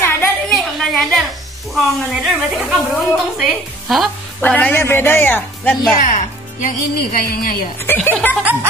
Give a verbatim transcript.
Nyadar ini, nggak nyadar. Kalau nggak nyadar berarti kakak beruntung sih. Hah? Warnanya beda ya? Lihat, Mbak. Iya, yang ini kayaknya ya.